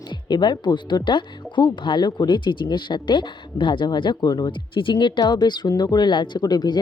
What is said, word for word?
এবার পোস্তটা খুব ভালো করে চিচিংয়ের সাথে ভাজা ভাজা করে নেবো। চিচিংয়েরটাও বেশ সুন্দর করে লালচে করে ভেজে